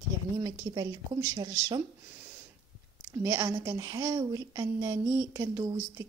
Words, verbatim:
يعني ما كيبان لكمش الرشم، مي انا كنحاول انني كندوز ديك